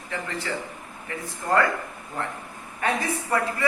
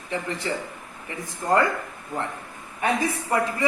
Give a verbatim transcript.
temperature, that is called what? And this particular